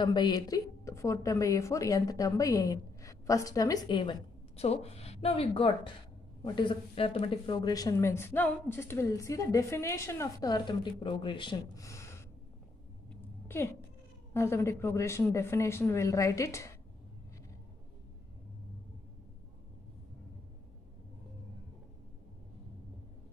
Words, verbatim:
term by A three, fourth term by A four, nth term by A n. First term is A one. So now we got what is the arithmetic progression means. Now just we'll see the definition of the arithmetic progression. Okay, arithmetic progression definition, we'll write it.